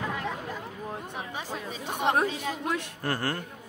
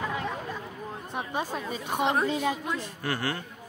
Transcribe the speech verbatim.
Ça passe, ça fait trembler la ville.